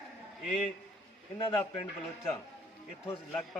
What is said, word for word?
ਇਹ ਇਹਨਾਂ ਦਾ ਪਿੰਡ ਬਲੋਚਾ, ਇੱਥੋਂ ਲਗਭਗ